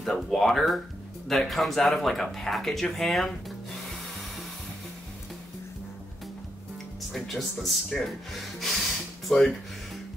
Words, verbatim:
the water that comes out of like a package of ham. It's like just the skin. It's like